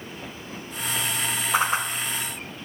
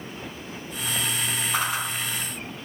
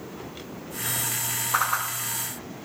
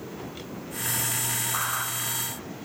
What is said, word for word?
(no speech)